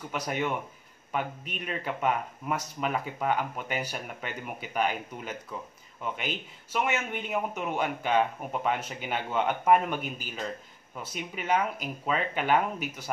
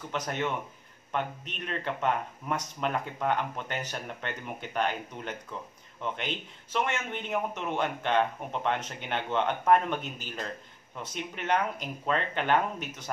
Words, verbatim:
ko pa sa'yo, pag dealer ka pa, mas malaki pa ang potential na pwede mong kitain tulad ko. Okay? So ngayon, willing akong turuan ka kung paano siya ginagawa at paano maging dealer. So simple lang, inquire ka lang dito sa